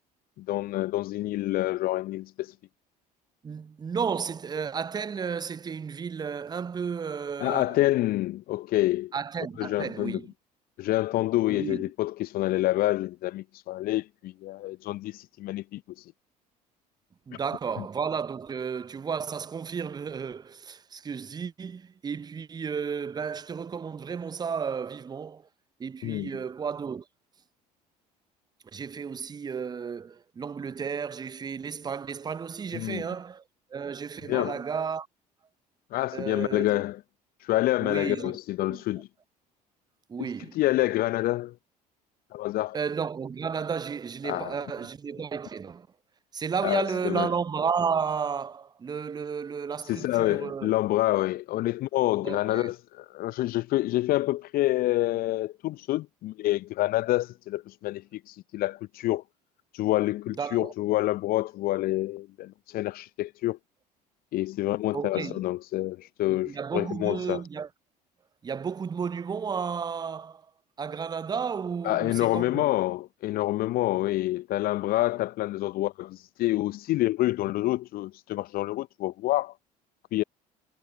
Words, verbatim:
dans, dans une île, genre une île spécifique? Non, euh, Athènes, c'était une ville un peu... Euh... Ah, Athènes, ok. Athènes, j'ai Athènes entendu, oui. J'ai entendu, oui, il y a des potes qui sont allés là-bas, j'ai des amis qui sont allés, et puis euh, ils ont dit que c'était magnifique aussi. D'accord, voilà, donc euh, tu vois, ça se confirme euh, ce que je dis. Et puis, euh, ben, je te recommande vraiment ça euh, vivement. Et puis, mm. euh, quoi d'autre? J'ai fait aussi euh, l'Angleterre, j'ai fait l'Espagne. L'Espagne aussi, j'ai mm. fait. Hein. Euh, j'ai fait bien. Malaga. Ah, c'est euh, bien Malaga. Je suis allé à Malaga oui, aussi, dans le sud. Oui. Est-ce que tu y allais à Granada, par hasard? euh, Non, au Granada, je n'ai ah. pas, euh, pas été, non. C'est là où ah, il y a le, l'Alhambra, le, le, le, la structure. C'est ça, oui. Euh... L'Alhambra, oui. Honnêtement, Granada, j'ai fait, j'ai fait à peu près tout le sud, mais Granada, c'était la plus magnifique. C'était la culture. Tu vois les cultures, tu vois l'Alhambra, tu vois l'ancienne architecture. Et c'est vraiment okay. intéressant. Donc, je te, je te recommande de, ça. Il y, a, il y a beaucoup de monuments à, à Granada ou ah, énormément, énormément, oui. Tu as l'Alhambra, tu as plein d'endroits à visiter. Aussi les rues dans le rue, tu, si tu marches dans le rue, tu vas voir qu'il y a